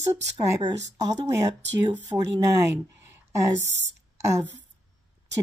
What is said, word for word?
subscribers all the way up to forty-nine as of